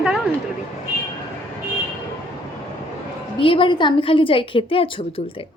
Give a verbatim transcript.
দাঁড়াও আমি তুলে দিই। বিয়ে বাড়িতে আমি খালি যাই খেতে আর ছবি তুলতে।